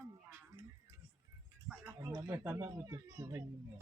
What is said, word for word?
Ang naman, tama mo ito sa kanya.